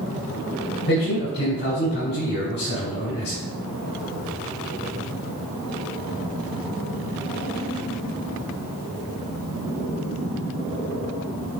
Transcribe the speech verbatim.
Pension of ten thousand pounds a year was settled on Essen.